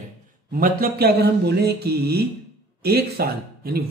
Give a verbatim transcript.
मतलब कि अगर हम बोले कि एक साल यानी